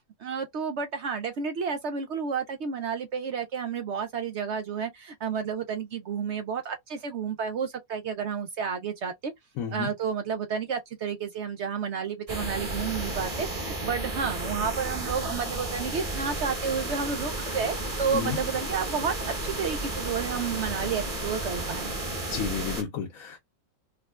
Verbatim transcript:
अ, तो बट हाँ, डेफ़िनेटली ऐसा बिल्कुल हुआ था कि मनाली पे ही रह के हमने बहुत सारी जगह जो है अ, मतलब होता नहीं कि घूमे, बहुत अच्छे से घूम पाए। हो सकता है कि अगर हम उससे आगे जाते हुँ, हुँ। अ, तो मतलब होता नहीं कि अच्छी तरीके से हम जहाँ मनाली पे थे, मनाली घूम नहीं पाते। बट हाँ, वहाँ पर हम लोग मतलब होता नहीं कि ना चाहते हुए भी हम रुक गए, तो हुँ। मतलब होता नहीं कि आप बहुत अच्छी तरीके से जो है हम मनाली एक्सप्लोर कर पाए। जी, जी, जी, बिल्कुल।